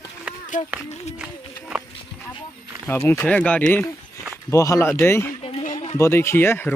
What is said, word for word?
Abang teh gari bohala deh, bodai kia.